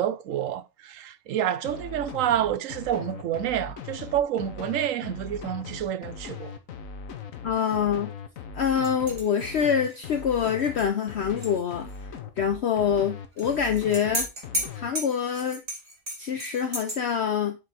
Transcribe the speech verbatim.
德国。亚洲那边的话，我就是在我们国内啊，就是包括我们国内很多地方，其实我也没有去过。哦，嗯、呃，我是去过日本和韩国，然后我感觉韩国其实好像